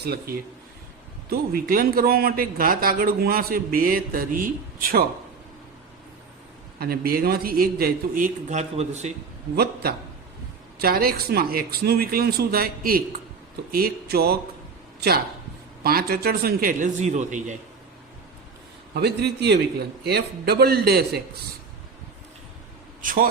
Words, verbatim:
લખીએ તો વિકલન કરવા માટે ઘાત આગળ ગુણાશે બે તરી છ અને બેમાંથી એક જાય તો એક ઘાત વધશે વત્તા ચાર એક્સમાં એક્સનું વિકલન શું થાય એક તો એક ચોક ચાર પાંચ અચળ સંખ્યા એટલે ઝીરો થઈ જાય. હવે દ્વિતીય વિકલન એફ ડબલ ડેશ એક્સ છ